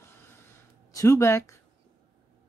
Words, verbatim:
Two back.